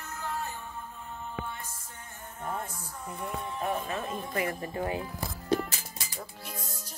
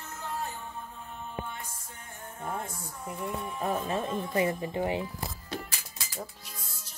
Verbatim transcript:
Alright, he's cleaning. Oh no, he's cleaning up the doors. Oops.